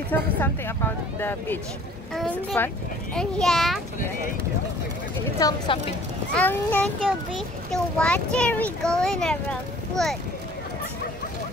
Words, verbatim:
Tell me something about the beach. Is it fun? Uh, yeah. Can you tell me something? Um, no, the beach, the water, we go in our foot.